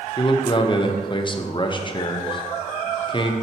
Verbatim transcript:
If you look around at a place of rush chairs, can't